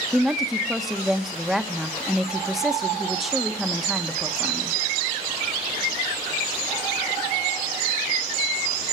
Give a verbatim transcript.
He meant to keep close to the banks of the Rappahannock, and if he persisted, he would surely come in time to Port Farnham.